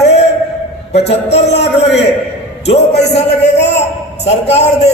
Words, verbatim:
पचहत्तर लाख लगे, जो पैसा लगेगा सरकार दे।